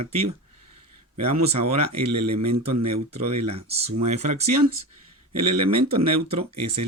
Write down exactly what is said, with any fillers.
negativa. Veamos ahora el elemento neutro de la suma de fracciones. El elemento neutro es el